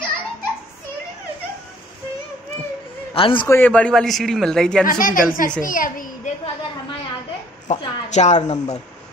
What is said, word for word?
अंश को ये बड़ी वाली सीढ़ी मिल रही थी अंशु की गलती से। अभी देखो अगर हमारे आ गए चार, चार नंबर